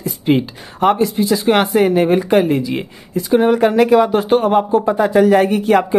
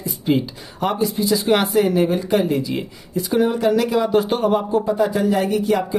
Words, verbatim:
Speed. आप इस features को यहाँ से इनेबल कर लीजिए। इसको इनेबल करने के बाद दोस्तों अब आपको पता चल जाएगी कि आपके